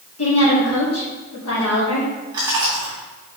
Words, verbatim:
Getting out of a coach, replied Oliver.